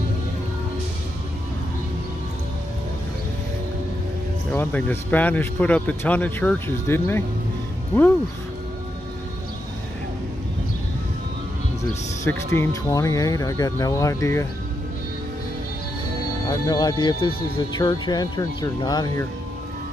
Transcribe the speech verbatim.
So one thing, the Spanish put up a ton of churches, didn't they? Woo! Is it sixteen twenty-eight? I got no idea. I have no idea if this is a church entrance or not here.